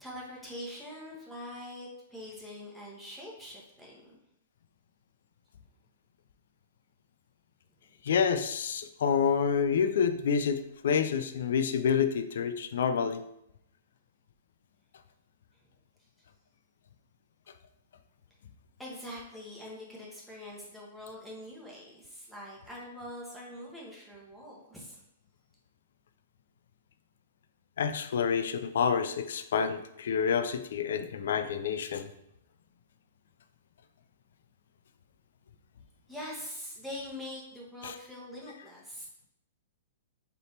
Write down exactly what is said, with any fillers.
teleportation, flight, pacing, and shape-shifting. Yes, or you could visit places invisibility to reach normally. Exactly, and you could experience the world in new ways, like animals are moving through walls. Exploration powers expand curiosity and imagination. Yes, they make the world feel limitless.